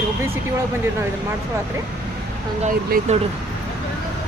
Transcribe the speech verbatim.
ಒಬ್ಬೇ city ಒಳಗೆ ಬಂದಿರಿ ನಾವು ಇದನ್ನು ಮಾಡ್ಕೊಳತ್ರಿ ಹಂಗಾಗಿ ಇರ್ಲೈತೆ ನೋಡ್ರಿ